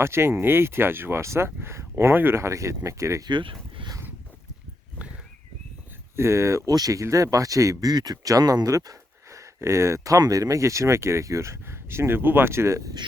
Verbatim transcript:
Açayın neye ihtiyacı varsa ona göre hareket etmek gerekiyor. Ee, o şekilde bahçeyi büyütüp canlandırıp e, tam verime geçirmek gerekiyor. Şimdi bu bahçede